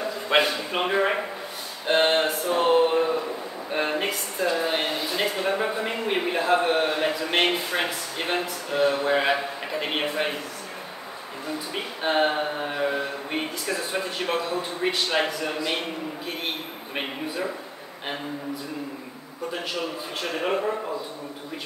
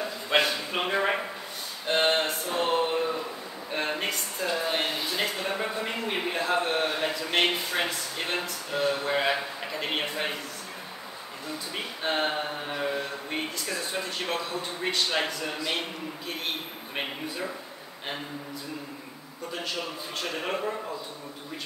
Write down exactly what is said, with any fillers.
When speak longer, right? Uh, so uh, next uh, in the next November coming, we will have uh, like the main France event uh, where Academy Alpha is, is going to be. Uh, we discuss a strategy about how to reach like the main K D E, the main user, and the potential future developer, how to, to reach